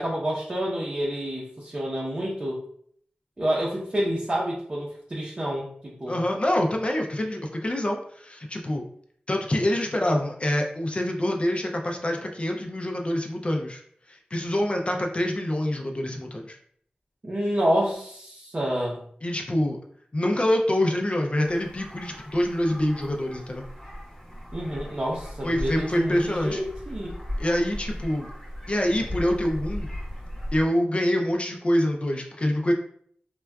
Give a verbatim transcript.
acaba gostando e ele funciona muito, eu, eu fico feliz, sabe? Tipo, eu não fico triste, não. Tipo... Uhum. Não, eu também, eu fiquei, feliz, eu fiquei felizão. Tipo, tanto que eles não esperavam. É, o servidor deles tinha capacidade para quinhentos mil jogadores simultâneos. Precisou aumentar para três milhões de jogadores simultâneos. Nossa! E, tipo, nunca lotou os três milhões, mas já teve pico de, tipo, dois milhões e meio de jogadores, entendeu? Uhum. Nossa! Foi, foi, foi impressionante. E aí, tipo... E aí, por eu ter o um, eu ganhei um monte de coisa no dois, porque eles me